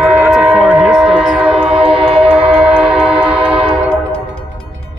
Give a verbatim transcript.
That's a far distance.